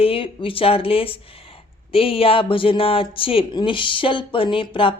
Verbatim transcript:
विचारलेस ते या भजनाचे निश्चलपणे प्राप्त